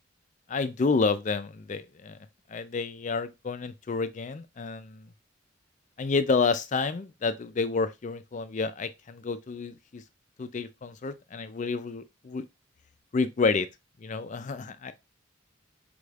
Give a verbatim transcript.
I do love them. They uh, I- they are going on tour again, and and yet the last time that they were here in Colombia, I can't go to his to their concert, and I really re- re- regret it. You know, I